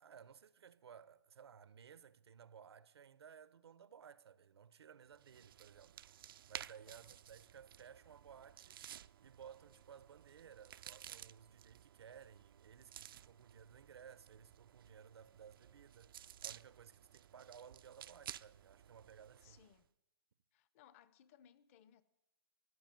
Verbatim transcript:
Ah, eu não sei explicar, tipo, a- sei lá, a mesa que tem na boate ainda é do dono da boate, sabe? Ele não tira a mesa dele, por exemplo. Mas daí as atléticas fecham a boate e botam, tipo, as bandeiras, botam os D J que querem, eles que ficam com o dinheiro do ingresso, eles ficam com o dinheiro da- das bebidas. A única coisa é que tu tem que pagar é o aluguel da boate, sabe? Eu acho que é uma pegada assim. Sim. Não, aqui também tem.